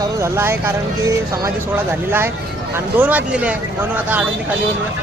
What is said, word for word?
चालू झाला आहे कारण की समाधी सोहळा झालेला आहे आणि दोन वाजलेले आहे म्हणून आता आडंदी खाली होईल.